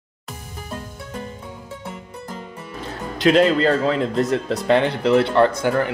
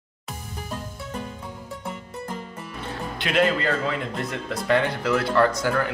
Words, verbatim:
Today we are going to visit the Spanish Village Art Center in